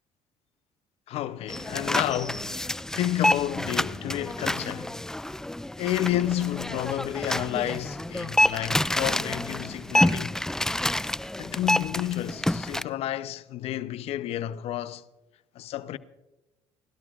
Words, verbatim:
Okay, and now think about the ultimate culture. Aliens would probably analyze it like corporate music matching. Two individuals synchronize their behavior across a separate